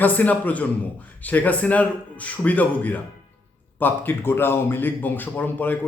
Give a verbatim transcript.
হাসিনা প্রজন্ম, শেখ হাসিনার সুবিধাভোগীরা, পাপকিট গোটা আওয়ামী লীগ বংশ পরম্পরায়